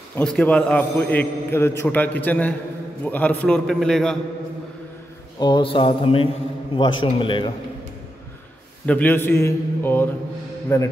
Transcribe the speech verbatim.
उसके बाद आपको एक छोटा किचन है वो हर फ्लोर पे मिलेगा और साथ हमें वॉशरूम मिलेगा, डब्ल्यू सी और वैनिटी।